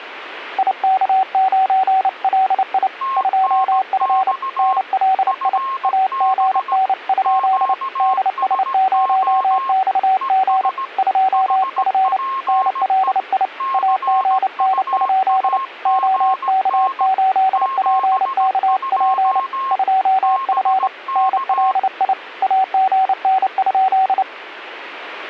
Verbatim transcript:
(no speech)